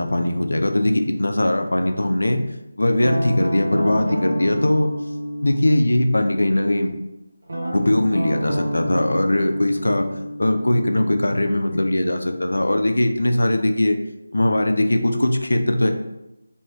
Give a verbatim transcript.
पानी हो जाएगा। तो देखिए इतना सारा पानी तो हमने व व्यर्थ ही कर दिया, बर्बाद ही कर दिया। तो देखिए यही पानी कहीं न कहीं उपयोग में लिया जा सकता था और कोई इसका अ, कोई ना कोई कार्य में मतलब लिया जा सकता था। और देखिए इतने सारे देखिए हमारे देखिए कुछ-कुछ क्षेत्र तो